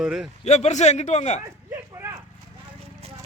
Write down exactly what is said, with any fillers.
ஏ பெருசா எங்கிட்டு வாங்க.